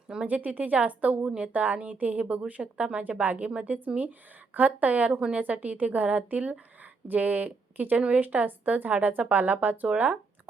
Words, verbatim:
म्हणजे तिथे जास्त ऊन येतं आणि इथे हे बघू शकता माझ्या बागेमध्येच मी खत तयार होण्यासाठी इथे घरातील जे किचन वेस्ट असतं, झाडाचा पालापाचोळा,